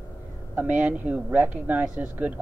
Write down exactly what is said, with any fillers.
A man who recognizes good